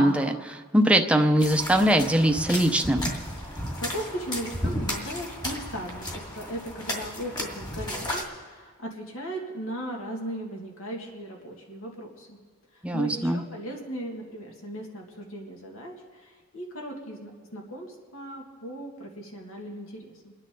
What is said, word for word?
команды, но при этом не заставляя делиться личным. В каком случае может помогать наставничество? Это когда опытный коллега отвечает на разные возникающие рабочие вопросы. Но еще Ясно. полезны, например, совместное обсуждение задач и короткие зна- знакомства по профессиональным интересам.